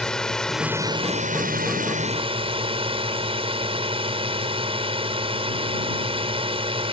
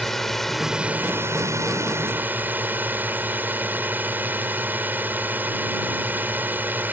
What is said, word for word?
(no speech)